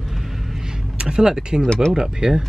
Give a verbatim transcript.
I feel like the king of the world up here.